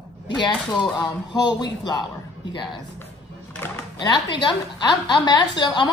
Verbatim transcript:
The actual um, whole wheat flour, you guys. And I think I'm I'm I'm actually I'm